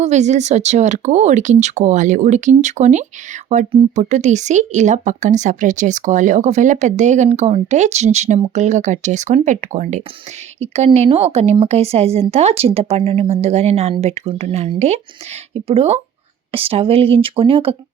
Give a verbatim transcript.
Whistles వచ్చే వరకు ఉడికించుకోవాలి. ఉడికించుకొని వాటిని పొట్టు తీసి ఇలా పక్కన సపరేట్ చేసుకోవాలి. ఒకవేళ పెద్దవి కనుక ఉంటే చిన్న చిన్న ముక్కలుగా కట్ చేసుకొని పెట్టుకోండి. ఇక్కడ నేను ఒక నిమ్మకాయ సైజ్ అంతా చింతపండుని ముందుగానే నానబెట్టుకుంటున్నానండి. ఇప్పుడు స్టవ్ వెలిగించుకొని ఒక